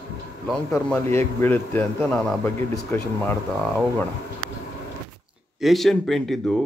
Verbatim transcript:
Long ಟರ್ಮಲ್ಲಿ ಹೇಗೆ ಬೀಳುತ್ತೆ ಅಂತ ನಾನು ಆ ಬಗ್ಗೆ ಡಿಸ್ಕಷನ್ ಮಾಡ್ತಾ ಹೋಗೋಣ. ಏಷ್ಯನ್ ಪೇಂಟಿದ್ದು